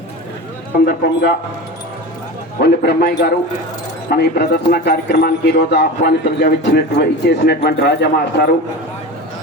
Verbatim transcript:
సందర్భంగా ఒల్లి బ్రహ్మయ్య గారు మన ఈ ప్రదర్శన కార్యక్రమానికి ఈరోజు ఆహ్వానితులుగా ఇచ్చినటువంటి ఇచ్చేసినటువంటి రాజా మాస్టారు